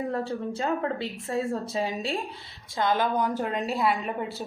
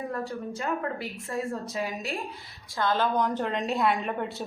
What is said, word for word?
ఇలా చూపించా. ఇప్పుడు బిగ్ సైజ్ వచ్చాయండి, చాలా బాగుంది చూడండి. హ్యాండ్లో పెట్టి